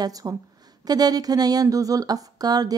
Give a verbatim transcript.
حياتهم. كذلك هنا يندوز الأفكار